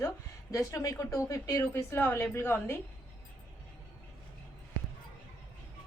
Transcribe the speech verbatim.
Just మీకు two fifty రూపీస్లో అవైలబుల్గా ఉంది.